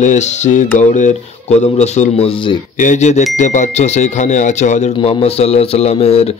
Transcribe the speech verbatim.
এসছি গৌড়ের কদম রসুল মসজিদ। এই যে দেখতে পাচ্ছ সেইখানে আছে হযরত মুহাম্মদ সাল্লাল্লাহু আলাইহি সাল্লামের